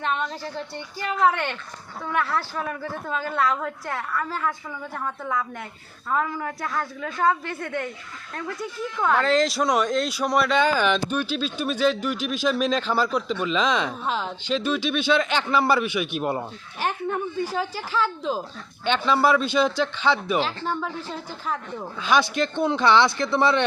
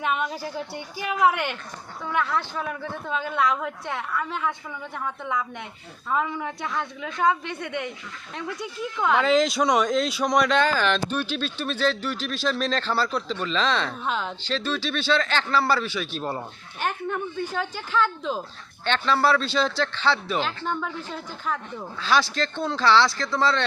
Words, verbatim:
আমাকে সে করছে কে পারে তোমরা হাঁস পালন করতে তোমাকে লাভ হচ্ছে, আমি হাঁস পালন করছি আমার তো লাভ নেই, আমার মনে হচ্ছে হাঁসগুলো সব বেঁচে দেয়। আমি বলছি কি কর মানে এই শোনো এই সময়টা দুইটি বিষয় তুমি যে দুইটি বিষয় মেনে খামার করতে বললা সে দুইটি বিষয়ের এক নাম্বার বিষয় কি বলো? এক নাম্বার বিষয় হচ্ছে খাদ্য। এক নাম্বার বিষয় হচ্ছে খাদ্য। এক নাম্বার বিষয় হচ্ছে খাদ্য। হাঁসকে কোন খা হাঁসকে তোমার